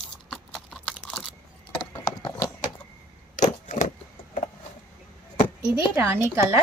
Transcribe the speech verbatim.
ఇది రాణి కలర్.